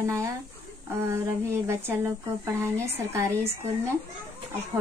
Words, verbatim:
बनाया और अभी बच्चा लोग को पढ़ाएंगे सरकारी स्कूल में। और